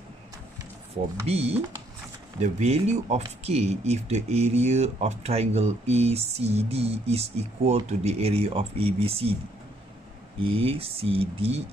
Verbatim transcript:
For B, the value of K if the area of triangle A C D is equal to the area of A B C D. A C D